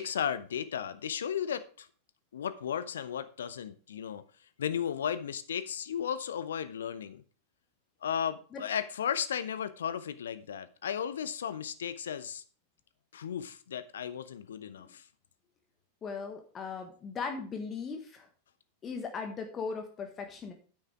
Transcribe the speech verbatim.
X R data, they show you that what works and what doesn't. You know, when you avoid mistakes, you also avoid learning. Uh, But at first, I never thought of it like that. I always saw mistakes as proof that I wasn't good enough. well, uh, that belief is at the core of perfection.